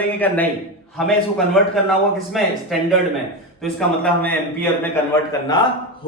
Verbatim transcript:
नहीं, हमें इसको कन्वर्ट करना होगा किसमें, स्टैंडर्ड में, तो इसका मतलब हमें एम्पियर में कन्वर्ट करना